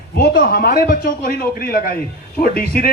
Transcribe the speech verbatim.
वो तो हमारे बच्चों को ही नौकरी लगाई। वो डीसी